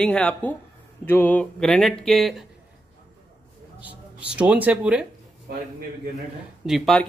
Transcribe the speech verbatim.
है आपको जो ग्रेनाइट के स्टोन से पूरे पार्किंग में भी ग्रेनाइट है जी। पार्किंग